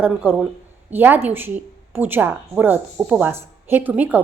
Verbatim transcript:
करून या दिवशी पूजा, व्रत, उपवास हे तुम्ही करू